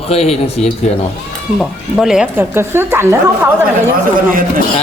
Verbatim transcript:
เคยเห็นสีเถื่อนวะบ่บ่แล้วก็คือกันแล้วเขาเขาแต่ก็ยังสูง